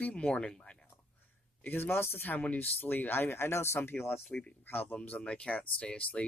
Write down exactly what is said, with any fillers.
be morning by now. Because most of the time when you sleep, I, I know some people have sleeping problems and they can't stay asleep.